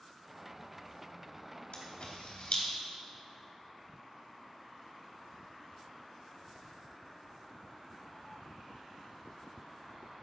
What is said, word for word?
(no speech)